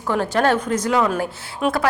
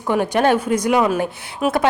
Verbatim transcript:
కొని వచ్చాను. అవి ఫ్రిడ్జ్లో ఉన్నాయి. ఇంకా